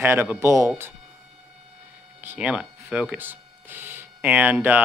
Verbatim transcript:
head of a bolt. Come on, focus. And uh,